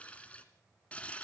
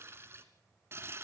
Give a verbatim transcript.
(no speech)